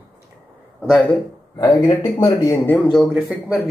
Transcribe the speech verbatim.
അതായത് magnetic മെറിഡിയന്റെയും geographic Meridian